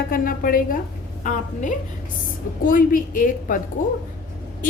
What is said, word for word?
क्या करना पड़ेगा, आपने कोई भी एक पद को